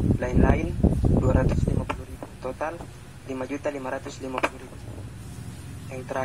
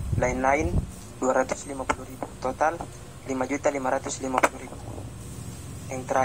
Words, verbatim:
lain-lain dua ratus lima puluh ribu, total lima juta lima ratus lima puluh ribu. Yang terakhir